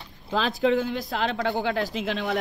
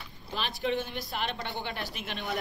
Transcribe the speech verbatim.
तो आज के वीडियो में सारे पटाखों का टेस्टिंग करने वाला